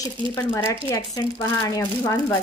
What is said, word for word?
शिकली पण मराठी ॲक्सेंट पहा आणि अभिमान